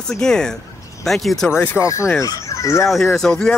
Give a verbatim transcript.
Once again, thank you to Race Car Friends. We out here, so if you ever